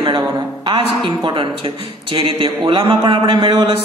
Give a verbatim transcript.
મેળવવાનો આ જ ઇમ્પોર્ટન્ટ છે. જે રીતે ઓલામાં પણ આપણે મેળવેલો